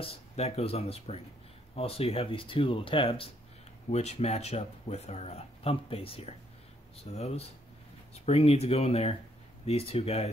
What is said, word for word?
that goes on the spring. Also, you have these two little tabs which match up with our uh, pump base here. So those spring needs to go in there. These two guys